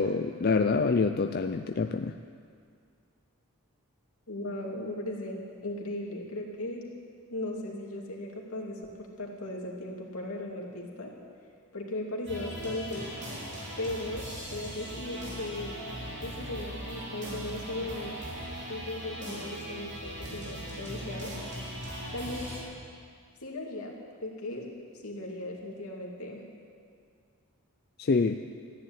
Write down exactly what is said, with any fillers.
la verdad valió totalmente la pena. Wow, me parece increíble. Creo que no sé si yo sería capaz de soportar todo ese tiempo para ver a un artista, porque me parece bastante, pero es que sí, que ese sería un buen sueño, un buen sueño, también sí lo haría, creo que sí lo haría definitivamente. Sí.